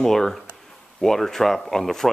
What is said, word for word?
similar water trap on the front